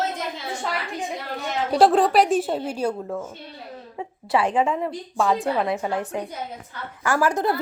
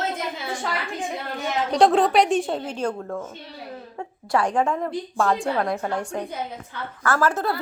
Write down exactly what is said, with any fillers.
তুই তো গ্রুপে দিস ওই ভিডিওগুলো, জায়গাটা না বাজে বানাই ফেলাইছে আমার দুটো।